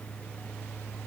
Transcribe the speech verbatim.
(no speech)